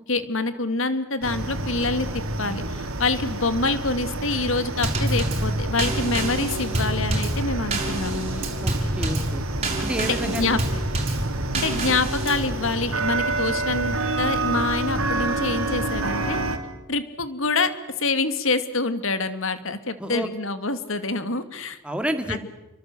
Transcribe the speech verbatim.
Okay. మనకున్నంత దాంట్లో పిల్లల్ని తిప్పాలి. వాళ్ళకి బొమ్మలు కొనిస్తే ఈరోజు కాకపోతే రేపు పోతాయి. వాళ్ళకి మెమోరీస్ ఇవ్వాలి అనైతే మేమనుకున్నామండి. ఓకే. ఓకే. అంటే ఏ అంటే విధంగాని? జ్ఞాప అంటే జ్ఞాపకాలివ్వాలి. మనకి తోచినంత మా ఆయన అప్పటి నుంచి ఏం చేశాడంటే ట్రిప్పుకి గూడా సేవింగ్స్ చేస్తూ ఉంటాడనమాట. చెప్తే ఓహ్! మీకు నవ్వొస్తదేమో. అవునండి. చె అది